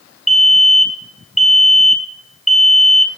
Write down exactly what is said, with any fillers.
(no speech)